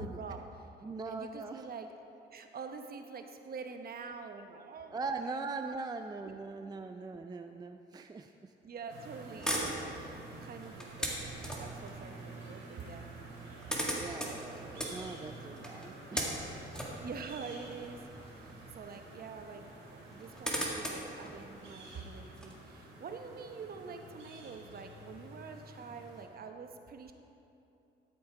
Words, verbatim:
rock. No, and you no. can see like all the seats like splitting out. Ah, no, no, no, no, no, no, no, no. Yeah, totally. Kind of. Yeah. Yeah. No, that's too bad. Yeah, it is. So like, yeah, like this one. What do you mean you don't like tomatoes? Like when you were a child, like I was pretty